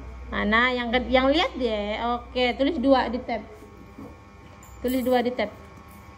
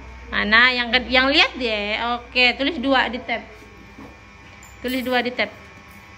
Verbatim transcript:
Mana yang yang lihat deh. Oke, tulis dua di tab. Tulis dua di tab.